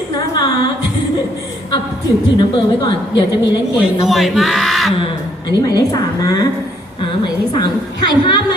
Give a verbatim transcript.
น่ารักเอาถือถือนัมเบอร์ไว้ก่อนเดี๋ยวจะมีเล่นเกมนัมเบอร์อีกอ่าอันนี้หมายเลขสามนะอ่าหมายเลขสามถ่ายภาพไหม